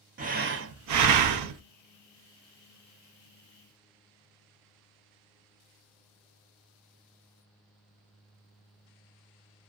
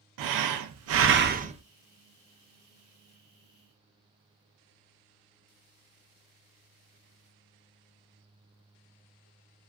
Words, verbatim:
(no speech)